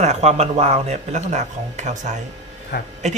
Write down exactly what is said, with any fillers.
ลักษณะความมันวาวเนี่ยเป็นลักษณะของแคลไซต์ไอ้ที่